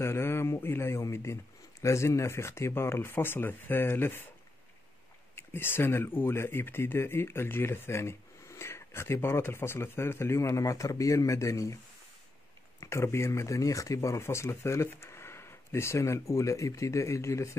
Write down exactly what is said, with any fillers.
السلام إلى يوم الدين. لازلنا في اختبار الفصل الثالث للسنة الأولى ابتدائي الجيل الثاني. اختبارات الفصل الثالث اليوم أنا مع التربية المدنية. التربية المدنية اختبار الفصل الثالث للسنة الأولى ابتدائي الجيل الثاني.